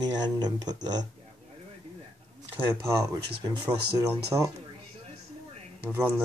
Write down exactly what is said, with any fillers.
in the end and put the clear part which has been frosted on top. I've run the